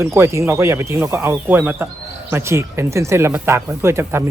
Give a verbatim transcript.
ต้นกล้วยทิ้งเราก็อย่าไปทิ้งเราก็เอากล้วยมามาฉีกเป็นเส้นๆแล้วมาตากไว้เพื่อจะทำ